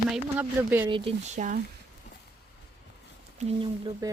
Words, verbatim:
May mga blueberry din siya. Yun yung blueberry.